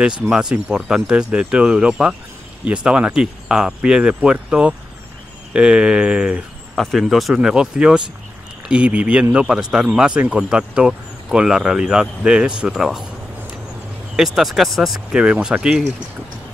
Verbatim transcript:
más importantes de toda Europa y estaban aquí, a pie de puerto, eh, haciendo sus negocios y viviendo para estar más en contacto con la realidad de su trabajo. Estas casas que vemos aquí,